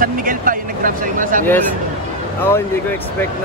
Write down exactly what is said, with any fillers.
San Miguel pa yung nag-grab sa'yo, masabi yes. mo lang. Ako hindi ko expect na